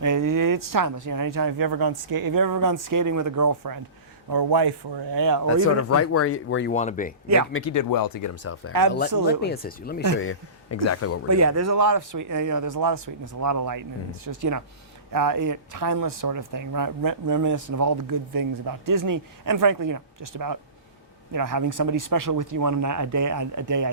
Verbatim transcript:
It's timeless. You know, anytime if you ever gone skate, if you ever gone skating with a girlfriend or a wife, or yeah, or that's sort of right where you, where you want to be. Yeah, Mickey did well to get himself there. Absolutely. Let, let me assist you. Let me show you exactly what we're but doing. But yeah, there's a lot of sweet. You know, there's a lot of sweetness, a lot of light, and mm-hmm. it's just you know. Uh, a timeless sort of thing, right? Re reminiscent of all the good things about Disney, and frankly, you know, just about, you know, having somebody special with you on a, a day, a, a day.